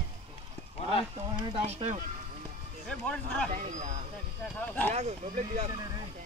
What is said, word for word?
Bora.